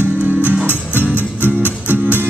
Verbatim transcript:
(no speech)